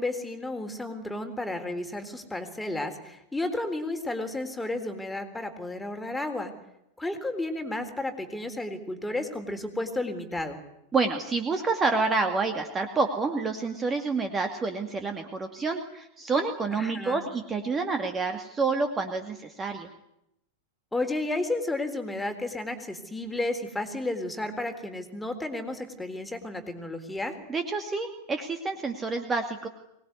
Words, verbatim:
vecino usa un dron para revisar sus parcelas y otro amigo instaló sensores de humedad para poder ahorrar agua. ¿Cuál conviene más para pequeños agricultores con presupuesto limitado? Bueno, si buscas ahorrar agua y gastar poco, los sensores de humedad suelen ser la mejor opción. Son económicos Ajá. y te ayudan a regar solo cuando es necesario. Oye, ¿y hay sensores de humedad que sean accesibles y fáciles de usar para quienes no tenemos experiencia con la tecnología? De hecho, sí, existen sensores básicos